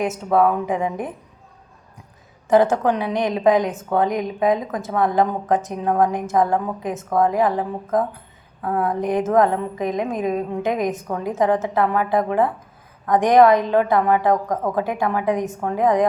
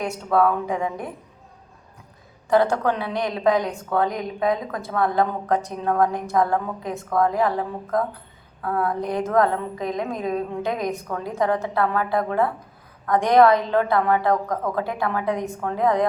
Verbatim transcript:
Taste బాగుంటుందండి. తర్వాత కొన్ని ఎల్లిపాయలు వేసుకోవాలి. ఎల్లిపాయలు కొంచెం అల్లం ముక్క చిన్న వన్ ఇంచ్ అల్లం ముక్క వేసుకోవాలి. అల్లం ముక్క లేదు అల్లం ముక్క వేయలే మీరు ఉంటే వేసుకోండి. తర్వాత టమాటా కూడా అదే ఆయిల్లో టమాటా ఒక ఒకటే టమాటా తీసుకోండి. అదే